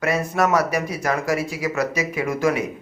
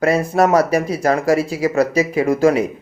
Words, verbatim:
પ્રેસના માધ્યમથી જાણ કરી છે કે પ્રત્યેક ખેડૂતોને